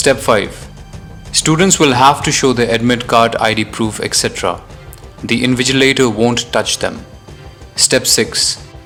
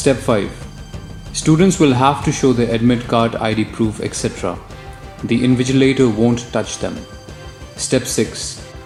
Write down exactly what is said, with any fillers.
Step five. Students will have to show their admit card, I D proof, et cetera. The invigilator won't touch them. Step six.